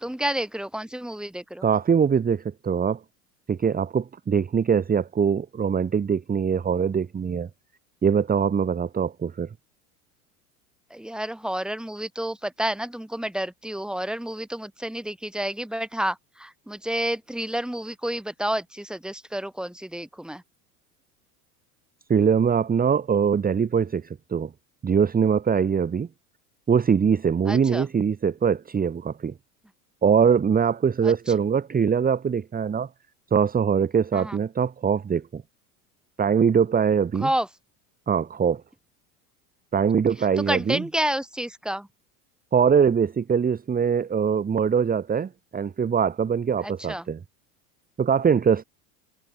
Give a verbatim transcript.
तुम क्या देख रहे हो? कौन सी मूवी देख रहे हो? काफ़ी मूवीज़ देख सकते हो आप। ठीक है, आपको देखनी कैसी है? आपको रोमांटिक देखनी है, हॉरर देखनी है? ये बताओ आप, मैं बताता हूँ आपको फिर। यार हॉरर मूवी तो पता है ना तुमको, मैं डरती हूँ। हॉरर मूवी तो मुझसे नहीं देखी जाएगी, बट हाँ, मुझे थ्रिलर मूवी कोई बताओ, अच्छी सजेस्ट करो, कौन सी देखूं मैं। थ्रिलर में आप ना अ, दिल्ली बॉयज देख सकते हो। जियो सिनेमा पे आई है अभी। वो सीरीज़ है, मूवी नहीं है, अच्छा। सीरीज़ है, पर अच्छी है वो काफ़ी। और मैं आपको सजेस्ट अच्छा। करूँगा, थ्रिलर अगर आपको देखना है ना, थोड़ा-सा हॉरर के हाँ साथ हाँ। में, तो आप खौफ देखो। प्राइम वीडियो पे आया है अभी। खौफ? हाँ, खौफ। प्राइम वीडियो पे तो आई है अभी। कंटेंट क्या है उस चीज का? हॉरर है बेसिकली, उसमें मर्डर हो जाता है एंड फिर वो आत्मा बन के वापस अच्छा। आते हैं। तो काफ़ी इंटरेस्ट